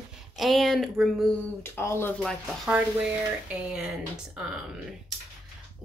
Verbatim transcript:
and removed all of like the hardware and um,